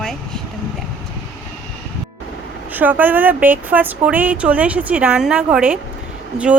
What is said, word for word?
হয় সেটা আমি দেখাচ্ছি। সকালবেলা ব্রেকফাস্ট করেই চলে এসেছি রান্নাঘরে।